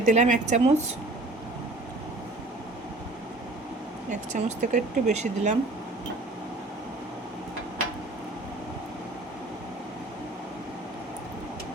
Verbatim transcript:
দিলাম এক চামচ, এক চামচ থেকে একটু বেশি দিলাম।